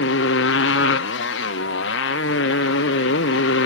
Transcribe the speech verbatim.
(no speech)